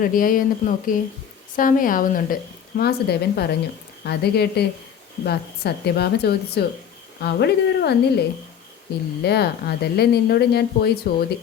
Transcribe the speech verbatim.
റെഡിയായോ എന്നിപ്പോൾ നോക്കി. സമയാവുന്നുണ്ട്, വാസുദേവൻ പറഞ്ഞു. അത് കേട്ട് സത്യഭാമ ചോദിച്ചു, അവൾ ഇതുവരെ വന്നില്ലേ? ഇല്ല, അതല്ലേ നിന്നോട് ഞാൻ പോയി ചോദി